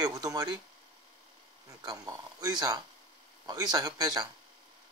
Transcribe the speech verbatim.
우두머리, 그러니까 뭐 의사, 뭐 의사협회장,